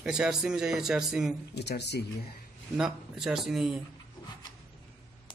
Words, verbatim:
H R C में जाइए, H R C में। एच आर सी की है ना, एच आर सी नहीं है।